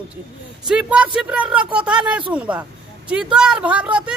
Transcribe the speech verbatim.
श्रीपद शिवरेर कथा नहीं सुनबा चित्तर भारती